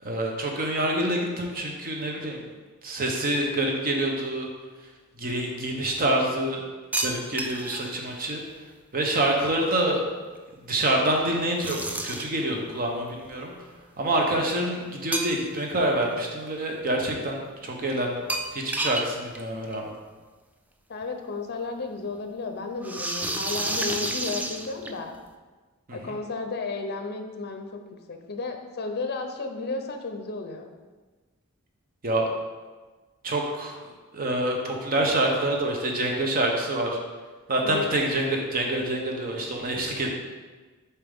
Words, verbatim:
Eee, çok ön yargıyla gittim çünkü ne bileyim sesi garip geliyordu, giri giyiniş tarzı garip geliyordu, saçı maçı ve şarkıları da dışarıdan dinleyince kötü geliyordu kulağıma bilmiyorum. Ama arkadaşlarım gidiyor diye gitmeye karar vermiştim ve gerçekten çok eğlendim. Hiçbir şarkısını dinlememe rağmen. Ya evet konserlerde güzel olabiliyor. Ben de dinliyorum. Hala enerji yaratıyor da. Hı Ya hı. konserde eğlenme ihtimali çok yüksek. Bir de sözleri az çok biliyorsan çok güzel oluyor. Ya çok eee, popüler şarkıları da var. İşte Cenga şarkısı var. Zaten bir tek Cenga, Cenga, Cenga diyor. İşte ona eşlik